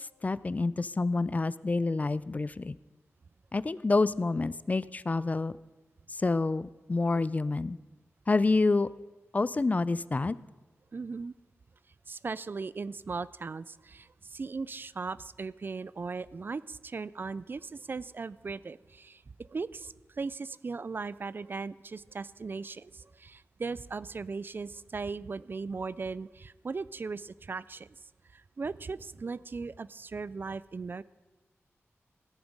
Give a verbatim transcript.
stepping into someone else's daily life briefly. I think those moments make travel so more human. Have you also noticed that? Mhm. Especially in small towns. Seeing shops open or lights turn on gives a sense of rhythm. It makes places feel alive rather than just destinations. Those observations stay with me more than more than tourist attractions. Road trips let you observe life in mo-